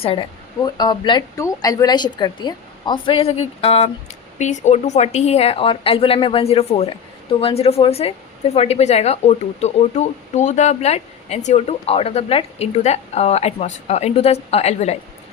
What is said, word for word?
Side है वो blood to alveoli shift करती है। और फिर जैसे कि पी ओ टू फोर्टी ही है और एल्वोलाई में वन ज़ीरो फोर है, तो वन ज़ीरो फोर से फिर फोर्टी पे जाएगा ओ टू, तो O two to the blood and C O two out of the blood into the atmosphere into the alveoli.